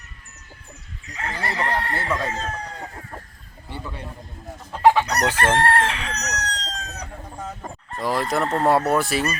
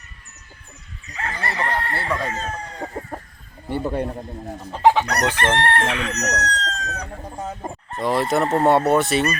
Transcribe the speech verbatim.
May iba, may iba kayo nito. May iba kayo na kanto mga boss yun. So ito na po mga bossing.